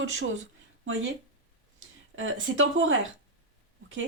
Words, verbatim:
autre chose, vous voyez, euh, c'est temporaire, ok?